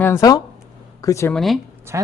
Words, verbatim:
하면서 그 질문이